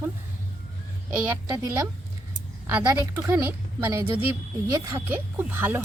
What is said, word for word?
এই একটা দিলাম। আদার একটুখানি মানে যদি ইয়ে থাকে খুব ভালো